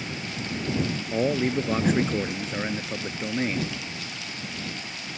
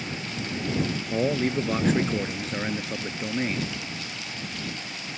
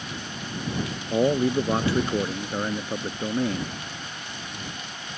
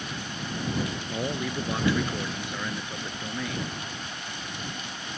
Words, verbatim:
All LibriVox recordings are in the public domain.